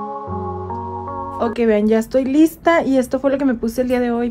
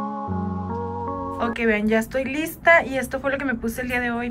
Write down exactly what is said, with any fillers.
Ok, vean, ya estoy lista y esto fue lo que me puse el día de hoy.